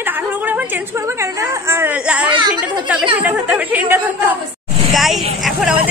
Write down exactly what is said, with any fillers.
রান্না করে আবার চেঞ্জ করবো, কেননা ট্রেনটা ধরতে হবে, ট্রেনটা ধরতে হবে, ট্রেনটা ধরতে হবে। গাইস এখন আমাদের